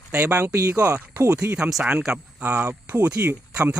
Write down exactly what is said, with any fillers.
แต่บางปีก็ผู้ที่ทำสารกับผู้ที่ทำ